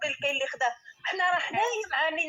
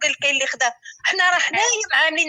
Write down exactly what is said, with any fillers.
كاين اللي خدا، حنا راه حنايا معانين